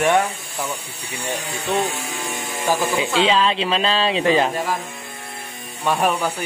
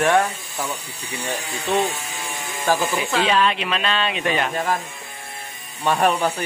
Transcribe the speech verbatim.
Ya, kalau dibikin kayak gitu takut rusak. Iya, gimana gitu ya? Ya kan mahal pasti.